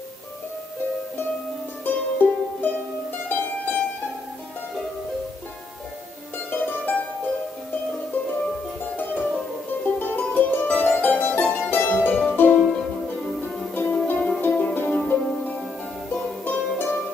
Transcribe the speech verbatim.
(no speech)